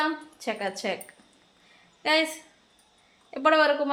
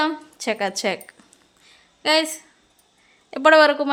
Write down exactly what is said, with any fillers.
చకా check guys ఇప్పటి వరకు